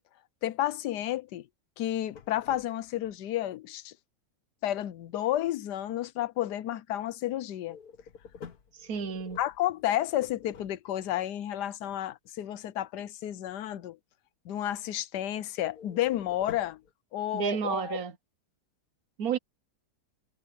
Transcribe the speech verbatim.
Tem paciente que, para fazer uma cirurgia, espera dois anos para poder marcar uma cirurgia. Sim. Acontece esse tipo de coisa aí em relação a se você está precisando de uma assistência, demora? Ou... Demora. Mulher